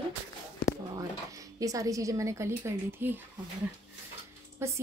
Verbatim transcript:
और ये सारी चीज़ें मैंने कल ही कर ली थी और बस